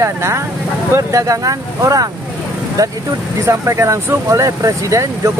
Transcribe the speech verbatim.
Dana perdagangan orang, dan itu disampaikan langsung oleh Presiden Jokowi.